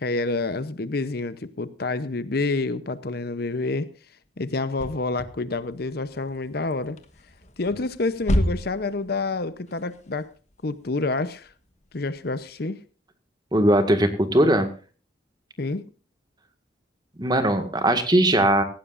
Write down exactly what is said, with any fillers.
Que aí era os bebezinhos, tipo o Tais bebê, o Patolino bebê. E tinha a vovó lá que cuidava deles, eu achava muito da hora. Tem outras coisas também que eu gostava, era o da, o que tá da, da cultura, eu acho. Tu já chegou a assistir? O da T V Cultura? Sim. Mano, acho que já.